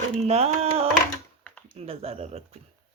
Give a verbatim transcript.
እና እንደዛ አደረግኩኝ።